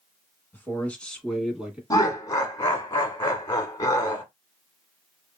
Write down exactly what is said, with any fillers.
The forest swayed like a...